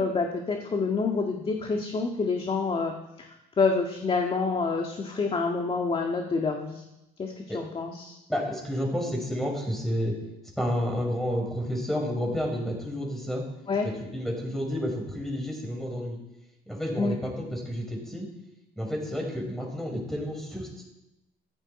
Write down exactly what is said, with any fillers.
bah, peut-être le nombre de dépressions que les gens, heu, peuvent finalement, heu, souffrir à un moment ou à un autre de leur vie. Qu'est-ce que tu Et en penses? bah, ce que j'en pense, c'est que c'est marrant parce que c'est c'est pas un un grand, heu, professeur, mon grand-père, mais il m'a toujours dit ça. Il m'a Ouais. tou il m'a toujours dit: «Ouais, il faut privilégier ces moments d'ennui» et en fait, je me rendais Mmh. pas compte parce que j'étais petit, mais en fait, c'est vrai que maintenant, on est tellement sursti